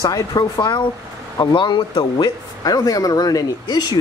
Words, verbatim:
side profile along with the width. I don't think I'm going to run into any issues